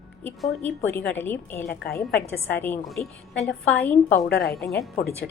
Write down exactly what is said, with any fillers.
ഇപ്പോൾ ഈ പൊരികടലയും ഏലക്കായും പഞ്ചസാരയും കൂടി നല്ല ഫൈൻ പൗഡറായിട്ട് ഞാൻ പൊടിച്ചെടുക്കും.